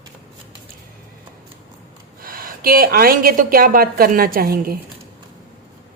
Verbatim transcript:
कि आएंगे तो क्या बात करना चाहेंगे।